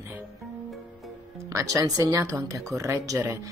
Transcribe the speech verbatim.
ma ci ha insegnato anche a correggere